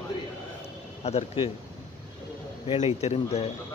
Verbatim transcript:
அதற்கு வேலை தெரிந்த